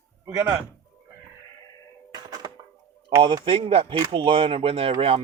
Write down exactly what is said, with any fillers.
we're gonna. Oh, the thing that people learn and when they're around